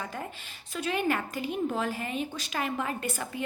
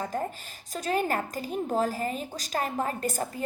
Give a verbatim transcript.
आता है। सो so, जो ये नैप्थलीन बॉल है ये कुछ टाइम बाद डिसअपियर